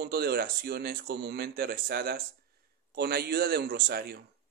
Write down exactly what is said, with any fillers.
conjunto de oraciones comúnmente rezadas con ayuda de un rosario.